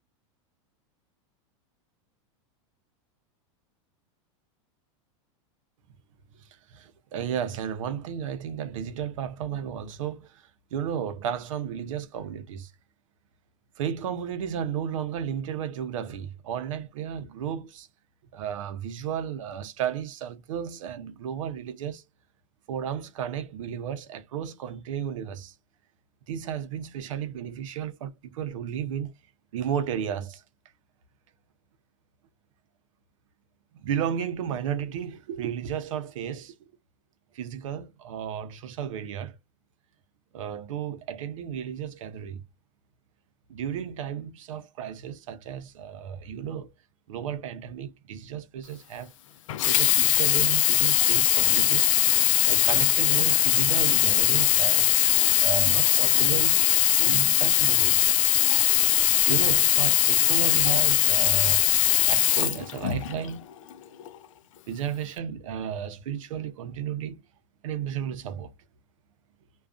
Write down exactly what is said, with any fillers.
Uh, yes, and one thing I think that digital platform have also, you know, transformed religious communities. Faith communities are no longer limited by geography. Online prayer groups, uh, visual uh, studies circles, and global religious forums connect believers across continent universe. This has been especially beneficial for people who live in remote areas belonging to minority religious or face physical or social barrier uh, to attending religious gathering during times of crisis such as uh, you know global pandemic. Digital spaces have played a crucial role in keeping faith communities uh, connected when physical gatherings are uh, not possible in such moments. You know, but technology has uh, acted as a lifeline, preservation, uh, spiritually continuity, and emotional support.